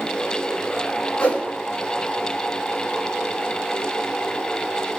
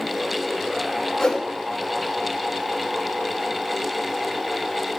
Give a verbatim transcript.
(no speech)